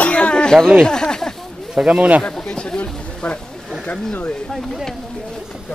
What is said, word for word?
Carly, sacame una. Para el camino de...